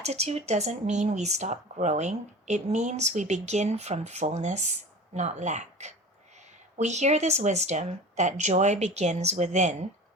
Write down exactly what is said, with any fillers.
Gratitude doesn't mean we stop growing. It means we begin from fullness, not lack. We hear this wisdom that joy begins within,